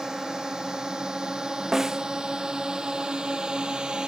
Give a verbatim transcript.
(no speech)